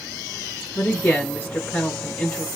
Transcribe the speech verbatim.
But again, Mister Pendleton interrupted.